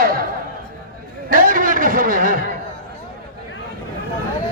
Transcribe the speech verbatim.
एक मिनट का समय है।